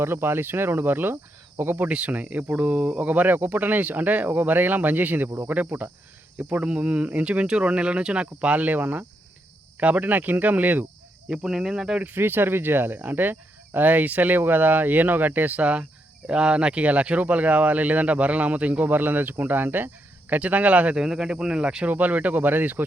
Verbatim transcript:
బర్రెలు పాలు ఇస్తున్నాయి, రెండు బర్రెలు ఒక పూట ఇస్తున్నాయి. ఇప్పుడు ఒక బర్రె ఒక పూటనే అంటే ఒక బర్రె ఇలా బంద్ చేసింది ఇప్పుడు ఒకటే పూట. ఇప్పుడు ఇంచుమించు రెండు నెలల నుంచి నాకు పాలు లేవన్నా, కాబట్టి నాకు ఇన్కమ్ లేదు. ఇప్పుడు నేను ఏంటంటే వీడికి ఫ్రీ సర్వీస్ చేయాలి. అంటే ఇస్తలేవు కదా, ఏనో కట్టేస్తా, నాకు ఇక లక్ష రూపాయలు కావాలి, లేదంటే బర్రెలు అమ్ముతా ఇంకో బర్రెలను తెచ్చుకుంటా అంటే ఖచ్చితంగా లాస్ అవుతాయి. ఎందుకంటే ఇప్పుడు నేను లక్ష రూపాయలు పెట్టి ఒక బర్రె తీసుకొచ్చి